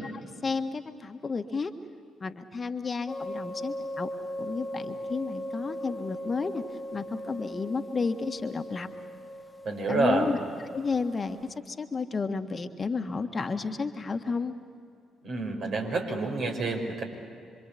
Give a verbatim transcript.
xem cái tác phẩm của người khác, hoặc là tham gia cái cộng đồng sáng tạo cũng giúp bạn khiến bạn có thêm động lực mới nè, mà không có bị mất đi cái sự độc lập. Mình hiểu Bạn rồi. muốn mình kể thêm về cách sắp xếp môi trường làm việc để mà hỗ trợ sự sáng tạo không? Ừm, mình đang rất là muốn nghe thêm về cách